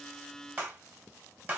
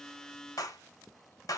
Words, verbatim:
(no speech)